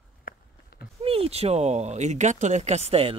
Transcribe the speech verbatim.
Micio, il gatto del castello.